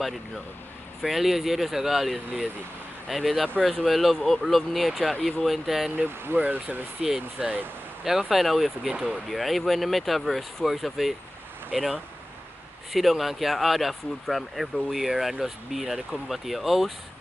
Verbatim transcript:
Body do nothing. If you're lazy, you're just like always lazy. And if there's a person who love love nature, even when in the world, so we stay inside, you're gonna find a way to get out there. And even when the metaverse force of it, you know, sit down and can order food from everywhere and just be in the comfort of your house.